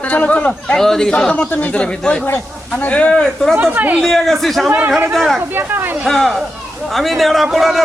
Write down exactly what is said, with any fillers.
চলো চলো একদম মত নিয়ে ওই ঘরে এই তোরা তো ফুল দিয়ে গেছিস আমার ঘরে দেখ হ্যাঁ আমি নেড়া পোড়া